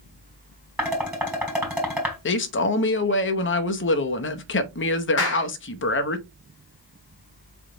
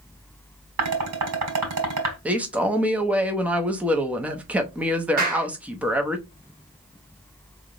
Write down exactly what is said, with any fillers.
They stole me away when I was little and have kept me as their housekeeper ever